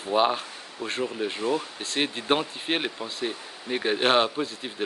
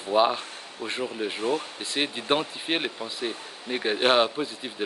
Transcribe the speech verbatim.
voir au jour le jour, essayer d'identifier les pensées négatives, euh, positives de